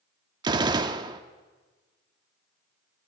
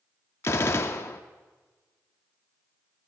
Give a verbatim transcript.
(no speech)